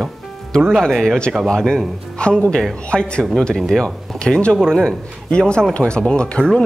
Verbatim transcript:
논란의 여지가 많은 한국의 화이트 음료들인데요, 개인적으로는 이 영상을 통해서 뭔가 결론을